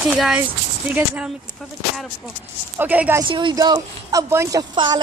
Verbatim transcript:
See guys, you guys gotta make a perfect catapult. Okay guys, here we go. A bunch of follow